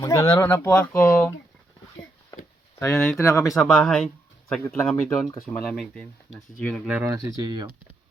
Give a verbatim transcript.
Maglalaro na po ako. So ayun, nandito na kami sa bahay. Saglit lang kami doon kasi malamig din. Na si Gio, naglaro na si Gio.